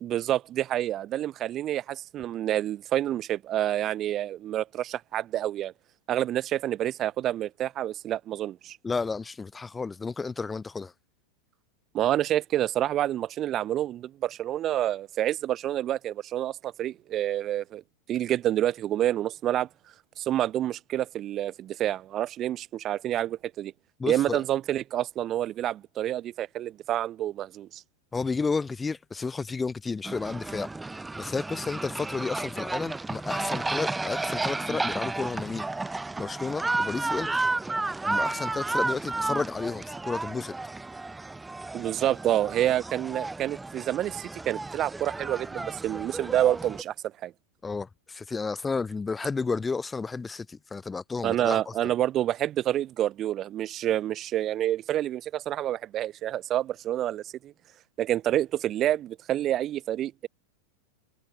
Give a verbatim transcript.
بالظبط، دي حقيقة. ده اللي مخليني حاسس ان إن الفاينل مش هيبقى يعني مترشح لحد قوي يعني. اغلب الناس شايفه ان باريس هياخدها مرتاحه، بس لا ما اظنش. لا لا مش مرتاحه خالص، ده ممكن انتر كمان تاخدها. ما هو انا شايف كده صراحه بعد الماتشين اللي عملوهم ضد برشلونه، في عز برشلونه دلوقتي. يعني برشلونه اصلا فريق آه، تقيل جدا دلوقتي هجوميا ونص ملعب، بس هم عندهم مشكله في ال- في الدفاع. ما اعرفش ليه مش مش عارفين يعالجوا الحته دي. يا بص، اما ده نظام فيليك اصلا هو اللي بيلعب بالطريقه دي فيخلي الدفاع عنده مهزوز. هو بيجيب جوان كتير بس بيدخل فيه جوان كتير، مش فارق معاه الدفاع. بس هي القصه ان انت الفتره دي اصلا في العالم إن احسن ثلاث احسن ثلاث فرق بيلعبوا كوره هم مين؟ برشلونه وباريس وانتر. هم احسن ثلاث فرق دلوقتي تتفرج عليهم في الكوره تتبسط. بالظبط اه. هي كان كانت في زمان السيتي كانت بتلعب كوره حلوه جدا، بس الموسم ده برضه مش احسن حاجه. اه السيتي، انا اصلا بحب جوارديولا اصلا وبحب السيتي فانا تبعتهم وتابعهم انا انا اصلا. برضو بحب طريقه جوارديولا. مش مش يعني الفرق اللي بيمسكها صراحه ما بحبهاش يعني سواء برشلونه ولا السيتي، لكن طريقته في اللعب بتخلي اي فريق